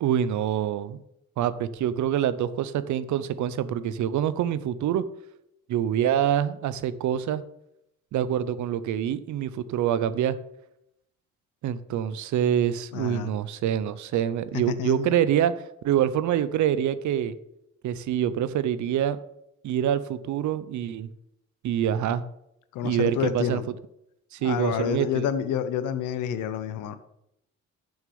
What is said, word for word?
Uy, no. Ah, pero es que yo creo que las dos cosas tienen consecuencias, porque si yo conozco mi futuro, yo voy a hacer cosas de acuerdo con lo que vi y mi futuro va a cambiar. Entonces, uy, Ah, no sé, no sé. me- Yo, yo creería, de igual forma, yo creería que, que sí, yo preferiría ir al futuro y, y, ajá, y conocer ver tu qué pasa en el destino. futuro. Sí, Ah, conocer mi vale, yo, yo destino. también, yo, yo también elegiría lo mismo, mano.